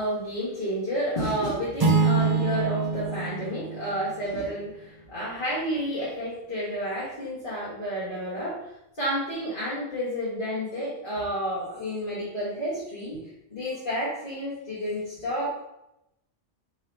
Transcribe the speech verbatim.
A game changer. Uh, within a year of the pandemic, uh, several uh, highly effective vaccines are, were developed, something unprecedented uh, in medical history. These vaccines didn't stop